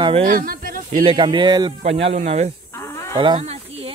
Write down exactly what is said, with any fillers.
Una vez y le cambié el pañal una vez. Hola.